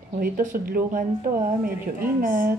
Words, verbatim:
O, ito sudlungan to ha. Medyo ingat.